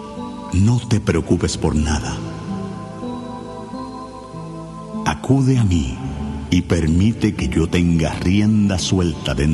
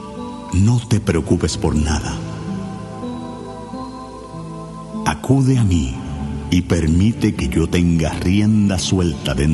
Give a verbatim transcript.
No te preocupes por nada. Acude a mí y permite que yo tenga rienda suelta de